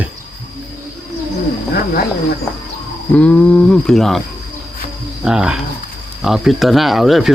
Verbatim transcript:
น้ำไหลลงมาอืมพี่น้องอ่าเอาพิจารณาเอาเลย